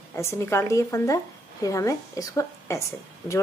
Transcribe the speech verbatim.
ऐसे निकाल लिए फंदा, फिर हमें इसको ऐसे जोड़